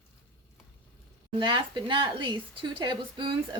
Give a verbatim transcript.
Last but not least, two tablespoons of